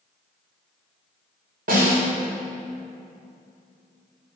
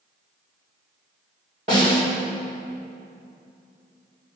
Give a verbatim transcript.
(no speech)